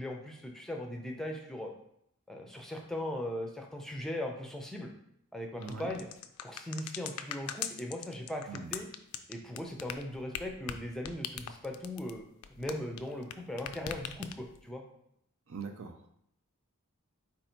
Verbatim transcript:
Et en plus, tu sais, avoir des détails sur, heu, sur certains, heu, certains sujets un peu sensibles avec ma Ouais. compagne pour s'initier un petit peu dans le couple et moi ça j'ai pas Mmh. accepté et pour eux c'était un manque de respect que des amis ne se disent pas tout, heu, même dans le couple, à l'intérieur du couple quoi, tu vois? D'accord.